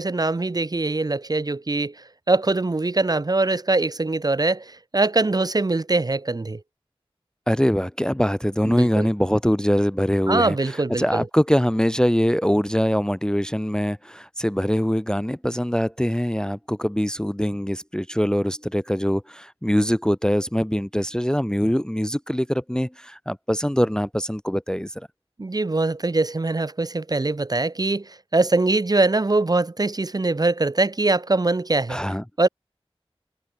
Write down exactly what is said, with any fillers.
जैसे नाम ही देखिए यही लक्ष्य है जो कि अ, खुद मूवी का नाम है और इसका एक संगीत और है अ, कंधों से मिलते हैं कंधे। अरे वाह! क्या बात है, दोनों ही बिल्कुल। गाने बहुत ऊर्जा से भरे हुए हाँ, हैं। बिल्कुल, अच्छा बिल्कुल। आपको क्या हमेशा ये ऊर्जा या मोटिवेशन में से भरे हुए गाने पसंद आते हैं या आपको कभी सूदिंग, स्पिरिचुअल और उस तरह का जो म्यूज़िक होता है उसमें भी इंटरेस्ट है? ज़रा म्यू म्यूज़िक को लेकर अपनी अ, पसंद और नापसंद को बताइए ज़रा? जी, बहुत हद तक जैसे मैंने आपको इससे पहले बताया कि अ, संगीत जो है ना वो बहुत हद तक इस चीज़ पे निर्भर करता है कि आपका मन क्या है हाँ, और